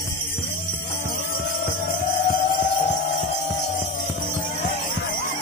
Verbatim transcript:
(no speech)